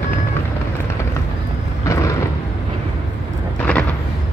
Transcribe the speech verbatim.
(no speech)